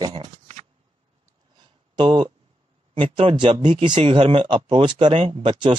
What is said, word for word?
सकते हैं। तो मित्रों, जब भी किसी के घर में अप्रोच करें, बच्चों